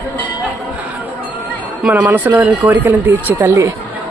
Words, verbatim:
మన మనసులోని కోరికలను తీర్చే తల్లి.